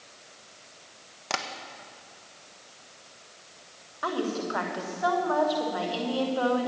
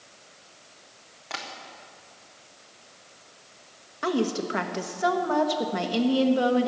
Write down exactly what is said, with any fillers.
I used to practice so much with my Indian bow and